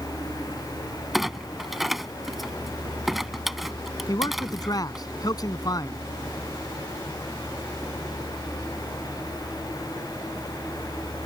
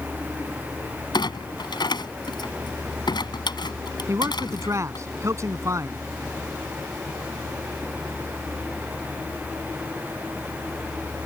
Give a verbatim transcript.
He worked with the drafts, coaxing the fire.